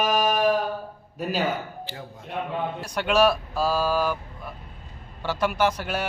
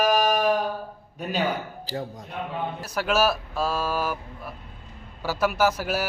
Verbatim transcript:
धन्यवाद. सगळं प्रथमतः सगळ्या